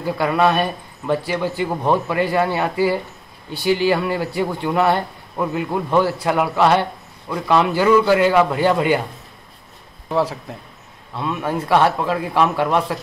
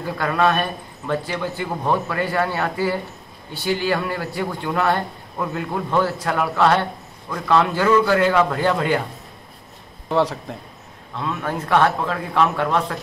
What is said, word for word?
तो करना है। बच्चे बच्चे को बहुत परेशानी आती है, इसीलिए हमने बच्चे को चुना है और बिल्कुल बहुत अच्छा लड़का है और काम जरूर करेगा, बढ़िया बढ़िया करवा सकते हैं हम, इनका हाथ पकड़ के काम करवा सकते हैं।